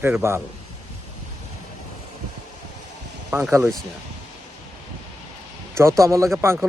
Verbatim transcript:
এর বাল পাংখা লইস না, যত আমার লাগে পাংখা